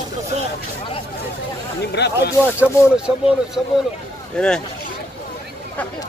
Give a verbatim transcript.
Ini berapa? Aduh, semula, semula, semula. Ini.